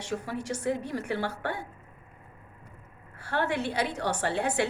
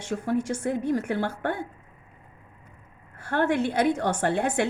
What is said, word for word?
تشوفون هيك تصير بيه مثل المخطط. هذا اللي اريد اوصل له هسه.